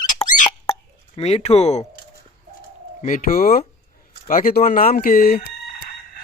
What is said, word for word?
মিঠু মিঠু পাখি তোমার নাম কি?